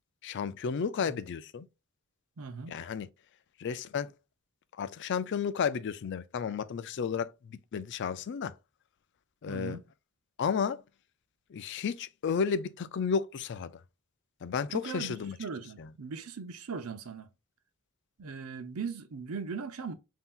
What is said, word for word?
şampiyonluğu kaybediyorsun. Hı hı. Yani hani resmen artık şampiyonluğu kaybediyorsun demek. Tamam, matematiksel olarak bitmedi şansın da. Hı Ee, hı. ama hiç öyle bir takım yoktu sahada. Ya ben çok Peki abi bir şey şaşırdım açıkçası soracağım. yani. Bir şey, bir şey soracağım sana. Ee, biz dün, dün akşam